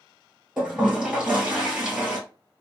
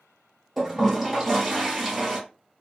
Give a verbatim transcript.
(no speech)